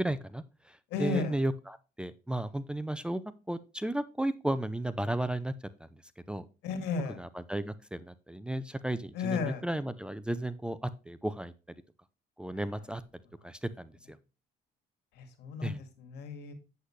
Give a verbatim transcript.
ぐらいかな。で、ね、ええ。よく会って、まあ、ほんとに、ま、小学校中学校以降は、ま、みんなバラバラになっちゃったんですけど、ええ。僕が、ま、大学生になったりね、社会人いちねんめくええ。らいまでは全然こう会ってご飯行ったりとか、こう年末会ったりとかしてたんですよ。え、そうなんええ。ですね。